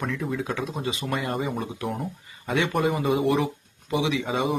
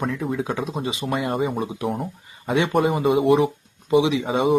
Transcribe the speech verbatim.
பண்ணிட்டு வீடு கட்டுறது கொஞ்சம் சுமையாவே உங்களுக்கு தோணும். அதே போல வந்து ஒரு பகுதி, அதாவது